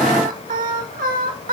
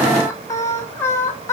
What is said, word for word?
(no speech)